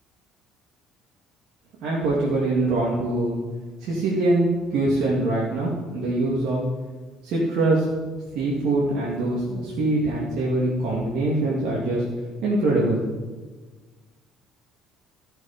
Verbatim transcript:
I'm particularly drawn to Sicilian cuisine right now. The use of citrus, seafood, and those sweet and savory combinations are just incredible.